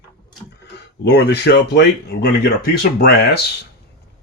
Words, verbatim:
Lower the shell plate. We're going to get our piece of brass.